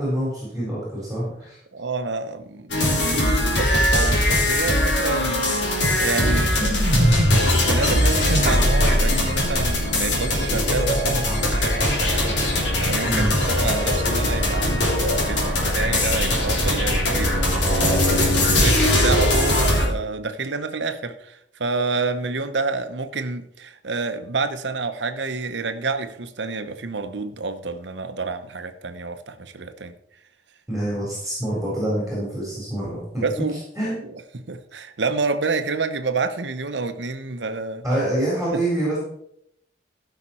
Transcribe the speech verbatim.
انهم مبسوطين اكتر صح؟ اه انا داخل لنا في الاخر. فالمليون ده ممكن آه، بعد سنة او حاجة ي- يرجع لي فلوس تانية، يبقى في مردود افضل ان انا اقدر اعمل حاجات تانية وافتح مشاريع تاني. لا، بس استثمار بقى، بدأنا نتكلم في الاستثمار بس بقى. و... لما ربنا يكرمك يبقى ابعت لي مليون او اتنين. آه، يا حبيبي بس